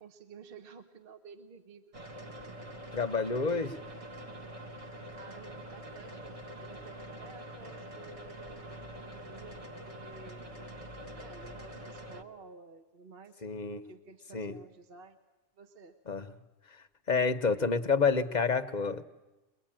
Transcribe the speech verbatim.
conseguimos chegar ao final dele vivo. Trabalhou hoje? Sim, tive que fazer um sim. design. Você? Ah. É, então, eu também trabalhei, caraca,